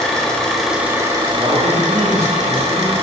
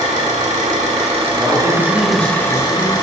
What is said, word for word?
Ya o da bizim de bizim, bizim